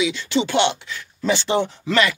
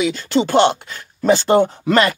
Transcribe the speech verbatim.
Tupac, Mister Mac.